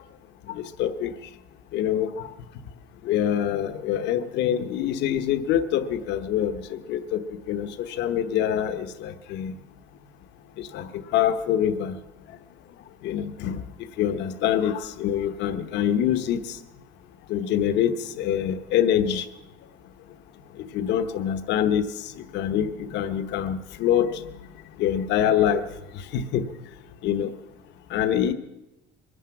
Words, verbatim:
this topic. You know, we are we are entering. It's a, it's a great topic as well. It's a great topic. You know, social media is like a it's like a powerful river. You know, if you understand it, you know you can you can use it to generate uh, energy. If you don't understand it, you can you, you can you can flood your entire life. you know, and it,